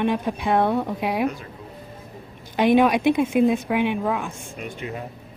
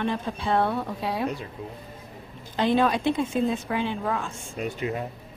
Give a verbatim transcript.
Anna Papel, okay. Those are cool. Uh, you know, I think I've seen this brand in Ross. Those two hats?